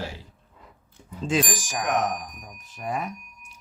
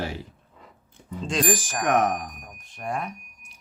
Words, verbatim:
Dyszka. Dyszka. Dobrze.